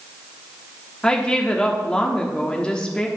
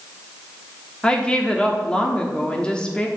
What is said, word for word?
I gave it up long ago in despair.